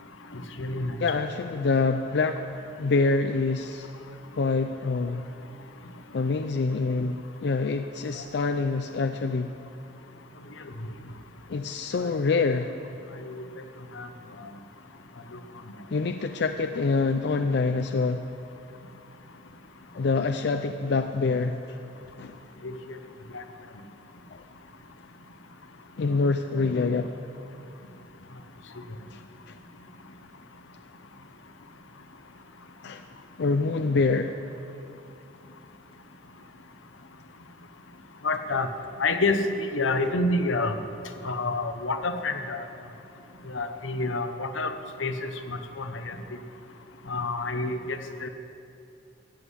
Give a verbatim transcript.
Yeah, actually, the black bear is quite um, amazing, and yeah, it's stunning. It's actually, it's so rare. You need to check it in online as well. The Asiatic black bear in North Korea. Yeah, or moon bear. But uh, I guess the uh, even the uh, uh, waterfront, uh, uh, the uh, water space is much more higher. The, uh, I guess that